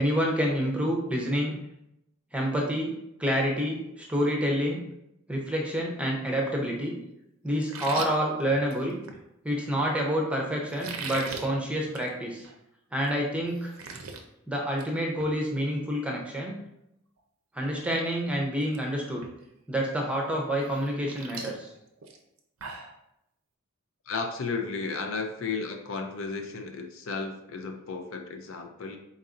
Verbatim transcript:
Anyone can improve listening, empathy, clarity, storytelling, reflection, and adaptability. These are all learnable. It's not about perfection but conscious practice. And I think the ultimate goal is meaningful connection, understanding, and being understood. That's the heart of why communication matters. Absolutely, and I feel a conversation itself is a perfect example.